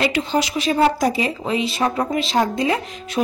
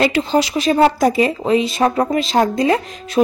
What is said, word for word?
একটু খসখসে ভাব থাকে, ওই সব রকমের শাক দিলে